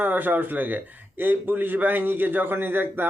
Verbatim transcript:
সাহস লাগে। এই পুলিশ বাহিনীকে যখনই দেখতাম